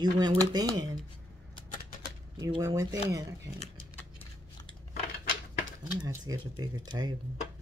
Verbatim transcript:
You went within. You went within. I can't. I'm going to have to get a bigger table.